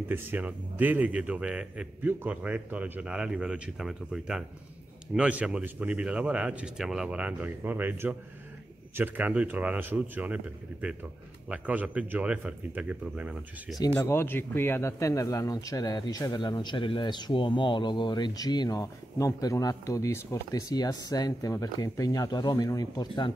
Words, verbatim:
siano deleghe dove è più corretto ragionare a livello di città metropolitane. Noi siamo disponibili a lavorare, ci stiamo lavorando anche con Reggio, cercando di trovare una soluzione, perché, ripeto, la cosa peggiore è far finta che il problema non ci sia. Sindaco, oggi qui ad attenderla non c'era, a riceverla non c'era il suo omologo reggino, non per un atto di scortesia assente, ma perché è impegnato a Roma in un importante